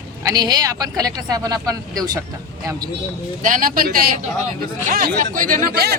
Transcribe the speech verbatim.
आणि हे आपण कलेक्टर साहेबांना पण देऊ शकता. त्यांना पण